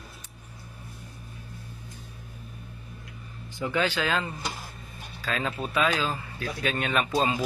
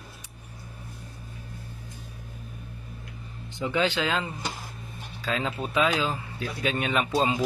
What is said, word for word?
So guys, ayan, kain na po tayo. Ganyan lang po ang buhay.